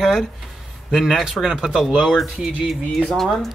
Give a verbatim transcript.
head. Then next we're gonna put the lower T G Vs on.